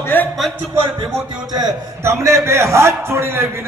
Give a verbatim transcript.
એક મંચ પર ભેગું થયું છે. તમને બે હાથ જોડીને